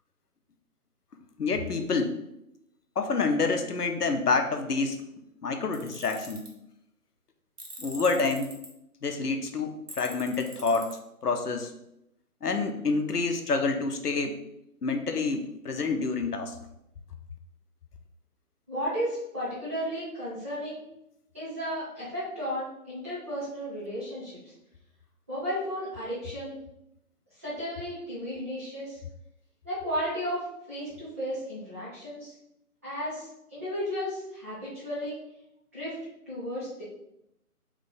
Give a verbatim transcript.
Yet people often underestimate the impact of these micro distractions. Over time, this leads to fragmented thoughts, process, and increased struggle to stay mentally present during tasks. What is particularly concerning is the effect on interpersonal relationships. Mobile phone addiction subtly diminishes the quality of face to face interactions as individuals habitually drift towards them.